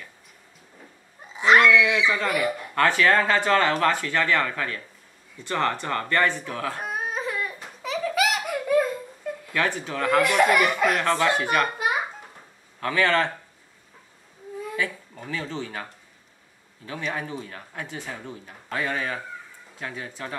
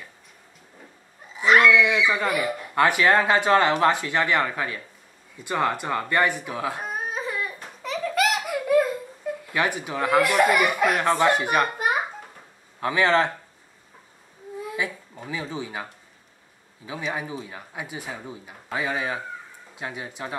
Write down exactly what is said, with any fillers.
哎，抓到你！好，起来让他抓来，我把它取消掉了，快点！你坐好，坐好，不要一直躲了。不要一直躲了，好过这边，这边好把它取消。好，没有了。哎，我没有录影啊，你都没有按录影啊，按这才有录影啊。好，有了有了，这样就抓到。